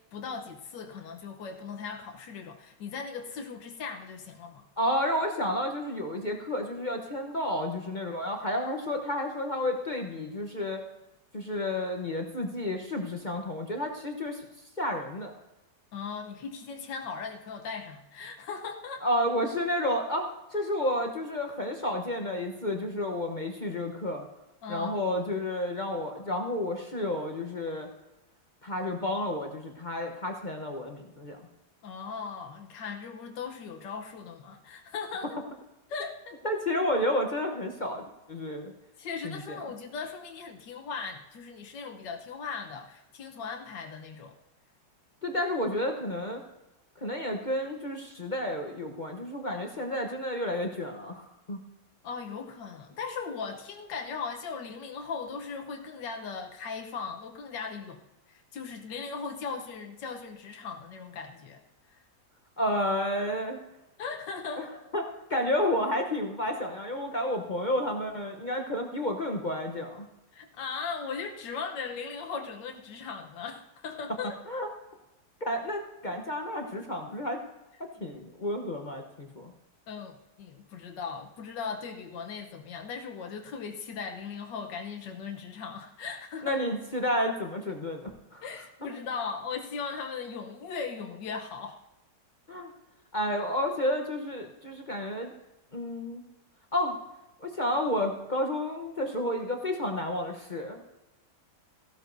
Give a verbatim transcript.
不到几次可能就会不能参加考试这种，你在那个次数之下不就行了吗？哦，让我想到就是有一节课就是要签到，就是那种，然后还还说他还说他会对比，就是就是你的字迹是不是相同？我觉得他其实就是吓人的。嗯，你可以提前签好，让你朋友带上。呃，我是那种啊，这是我就是很少见的一次，就是我没去这个课，然嗯后就是让我，然后我室友就是他就帮了我，就是他他签了我的名字这样。哦，你看这不是都是有招数的吗？但其实我觉得我真的很少就是确实，那说明出现。我觉得说明你很听话，就是你是那种比较听话的，听从安排的那种。对，但是我觉得可能可能也跟就是时代有有关，就是我感觉现在真的越来越卷了。哦，有可能，但是我听感觉好像像零零后都是会更加的开放，都更加的勇，就是零零后教训教训职场的那种感觉。呃，感觉我还挺无法想象，因为我感觉我朋友他们应该可能比我更乖这样。啊，我就指望着零零后整顿职场呢。感那感觉加拿大职场不是还还挺温和吗？听说。嗯，你不知道，不知道对比国内怎么样，但是我就特别期待零零后赶紧整顿职场。那你期待怎么整顿呢？不知道，我希望他们的勇越勇越好。哎，我觉得就是就是感觉，嗯，哦，我想到我高中的时候一个非常难忘的事，